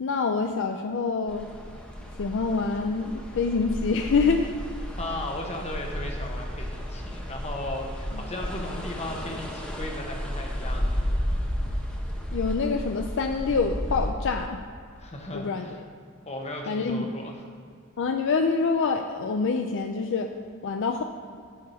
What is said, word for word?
那我小时候喜欢玩飞行棋。啊，我小时候也特别喜欢玩飞行棋，然后好像不同地方的飞行棋规则还不太一样。有那个什么三六爆炸，我不知道你。我没有听说过。啊，你没有听说过？我们以前就是玩到后，